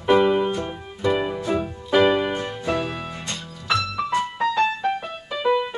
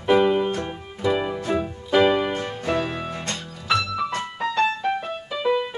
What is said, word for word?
(no speech)